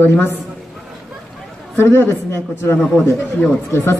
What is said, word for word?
おります。それではですね、こちらの方で火をつけさせ